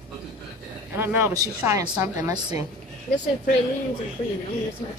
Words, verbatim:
I don't know, but she's trying something. Let's see. This is pralines and cream. I'm gonna